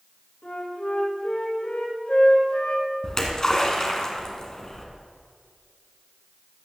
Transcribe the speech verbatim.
(no speech)